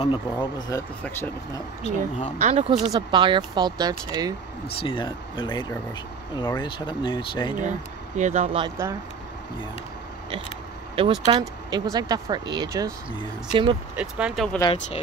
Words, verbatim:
On the ball with it to fix it if that yeah. And of course there's a barrier fault there too. You see that the later was the lorries hit it on the outside yeah. there. Yeah, that light there. Yeah. It was bent, it was like that for ages. Yeah. Same with, it's bent over there too.